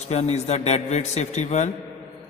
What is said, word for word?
One is the dead weight safety valve.